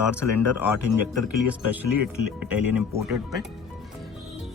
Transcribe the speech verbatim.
चार सिलेंडर आठ इंजेक्टर के लिए स्पेशली इटालियन इम्पोर्टेड पे